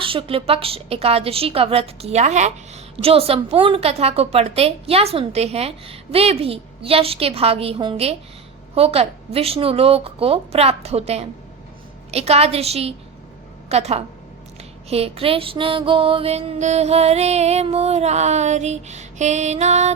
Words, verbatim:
शुक्ल पक्ष एकादशी का व्रत किया है, जो संपूर्ण कथा को पढ़ते या सुनते हैं वे भी यश के भागी होंगे होकर विष्णु लोक को प्राप्त होते हैं। एकादशी कथा। हे कृष्ण गोविंद हरे मुरारी, हे नाथ